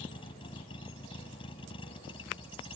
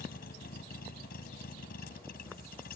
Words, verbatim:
(no speech)